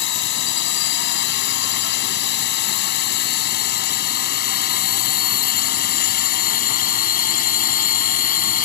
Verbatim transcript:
(no speech)